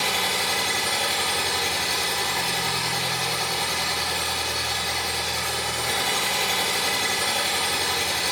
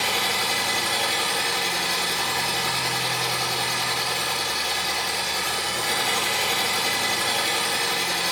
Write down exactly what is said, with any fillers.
(no speech)